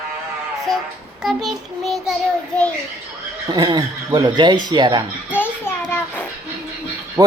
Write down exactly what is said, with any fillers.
comment મે કરો જય બોલો જય સિયારામ જય સિયારામ